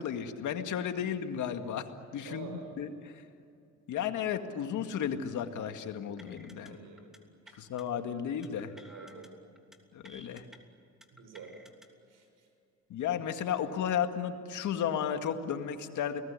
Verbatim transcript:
geçti. Ben hiç öyle değildim galiba. Düşündüğümde. Yani evet, uzun süreli kız arkadaşlarım oldu benim de. Kısa vadeli değil de. Öyle. Güzel. Yani mesela okul hayatına şu zamana çok dönmek isterdim.